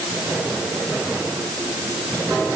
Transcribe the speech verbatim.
(no speech)